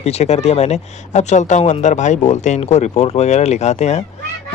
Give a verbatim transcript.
पीछे कर दिया मैंने। अब चलता हूँ अंदर भाई, बोलते हैं इनको, रिपोर्ट वगैरह लिखाते हैं।